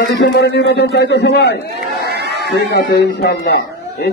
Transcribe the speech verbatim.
ডিসেম্বরে নির্বাচন চাইতে সবাই ঠিক আছে ইনশাআল্লাহ।